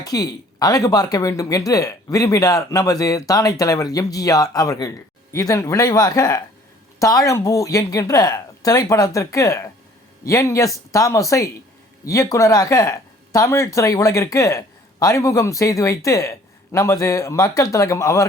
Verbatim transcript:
அழகு பார்க்க வேண்டும் என்று விரும்பினார் நமது தானை தலைவர் எம்ஜிஆர் அவர்கள். இதன் விளைவாக தாழம்பூ என்கின்ற திரைப்படத்திற்கு என் எஸ் தாமஸை இயக்குனராக தமிழ் திரை உலகிற்கு அறிமுகம் செய்து வைத்து நமது மக்கள் திலகம் அவர்